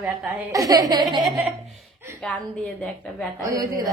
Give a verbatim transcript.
ব্যাটা গান দিয়ে দে একটা ব্যাটা